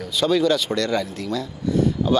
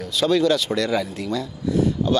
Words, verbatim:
सबै कुरा छोडेर राजनीतिमा अब